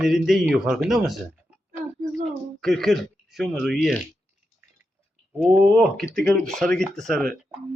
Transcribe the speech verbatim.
Elinde yiyor, farkında mısın? Kır kır. Şu olmaz, o yer. Oo, gitti sarı, gitti sarı.